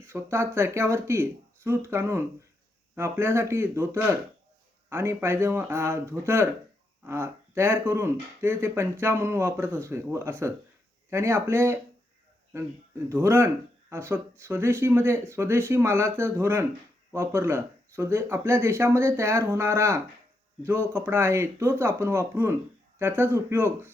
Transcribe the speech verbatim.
स्वतः चरक्यावरती सूत काढून आपल्यासाठी धोतर आणि पायजमा धोतर तयार करून ते ते पंचा म्हणून वापरत असे असत. त्याने आपले धोरण स्व स्वदेशीमध्ये स्वदेशी मालाचं धोरण वापरलं. स्वदे आपल्या देशामध्ये तयार होणारा जो कपडा आहे तोच आपण वापरून त्याचाच उपयोग